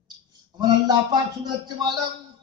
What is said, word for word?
Aman Allah Pak sudah semalam